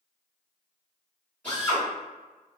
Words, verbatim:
(no speech)